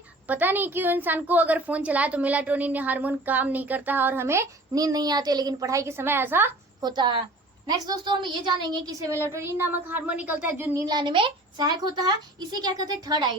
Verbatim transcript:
पता नहीं क्यों इंसान को अगर फोन चलाए तो मेलाटोनिन हार्मोन काम नहीं करता है और हमें नींद नहीं आती, लेकिन पढ़ाई के समय ऐसा होता है। नेक्स्ट दोस्तों हम ये जानेंगे कि मेलाटोनिन नामक हार्मोन निकलता है जो नींद लाने में सहायक होता है। इसे क्या कहते हैं? थर्ड आई।